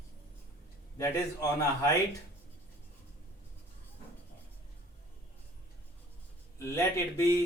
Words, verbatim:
that is on a height, let it be